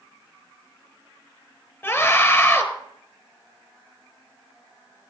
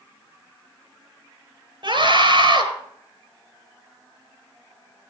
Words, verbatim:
(no speech)